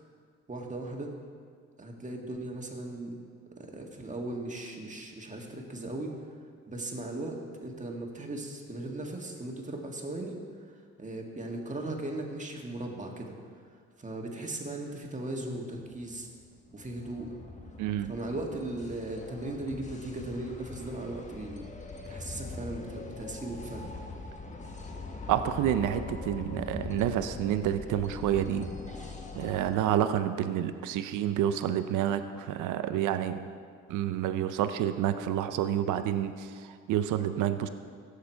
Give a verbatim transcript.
واحدة واحدة. هتلاقي الدنيا مثلا في الأول مش مش مش عارف تركز قوي، بس مع الوقت انت لما بتحبس من غير نفس لمدة أربع ثواني يعني قرارها كأنك ماشي في مربع كده، فبتحس بقى ان انت في توازن وتركيز وفي هدوء. امم فمع الوقت ال- التمرين ده بيجيب نتيجة. تمرين النفس ده مع الوقت بيحسسك فعلا بت- بتأثيره وبفرق. اعتقد ان حته إن النفس ان انت تكتمه شويه دي آه، لها علاقه بان الاكسجين بيوصل لدماغك، ف يعني ما بيوصلش لدماغك في اللحظه دي وبعدين يوصل لدماغك